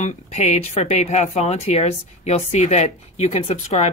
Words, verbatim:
page for Bay Path volunteers, you'll see that you can subscribe